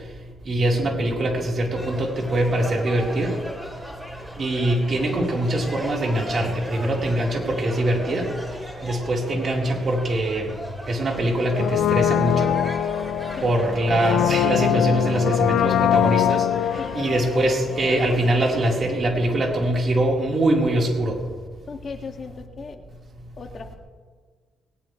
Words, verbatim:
Y es una película que hasta cierto punto te puede parecer divertida. Y tiene como que muchas formas de engancharte. Primero te engancha porque es divertida. Después te engancha porque es una película que te estresa mucho por las, las situaciones en las que se meten los protagonistas. Y después, eh, al final, la, la, la película toma un giro muy, muy oscuro. Aunque yo siento que otra